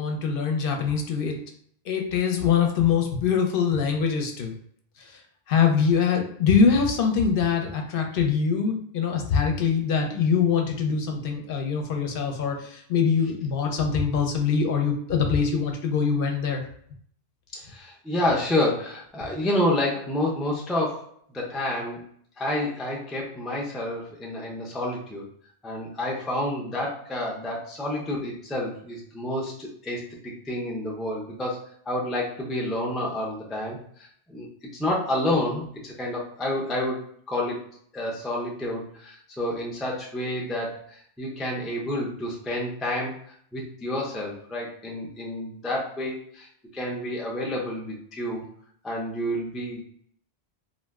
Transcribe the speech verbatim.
want to learn Japanese too. It it is one of the most beautiful languages too. Have you had, do you have something that attracted you, you know, aesthetically, that you wanted to do something, uh, you know, for yourself, or maybe you bought something impulsively, or you, the place you wanted to go, you went there? Yeah, sure. Uh, you know, like mo- most of the time, I I kept myself in in the solitude, and I found that uh, that solitude itself is the most aesthetic thing in the world, because I would like to be alone a- all the time. Mm, It's not alone; it's a kind of, I would I would call it uh, solitude. So in such way that you can able to spend time with yourself, right? In in that way you can be available with you, and you will be